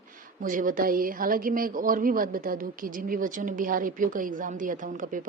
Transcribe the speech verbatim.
मुझे बताइए। हालांकि मैं एक और भी बात बता दूं कि जिन भी बच्चों ने बिहार एपीओ का एग्ज़ाम दिया था उनका पेपर